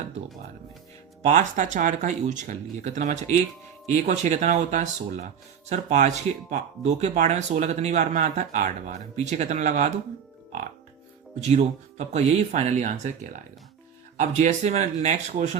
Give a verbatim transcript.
दो बार में। पाँच था चार का यूज कर लिए, कितना बचा एक, एक और छः कितना होता है सोलह। सर पाँच के पा, दो के पार्ट में सोलह कितनी बार में आता है आठ बार, पीछे कितना लगा दो आठ, जीरो। तो आपका यही फाइनली आंसर कहलाएगा। अब जैसे मैंने नेक्स्ट क्वेश्चन